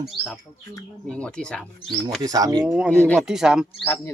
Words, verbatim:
ครับมีงวดที่สามมีงวดที่สามอีกอันนี้งวดที่สามครับ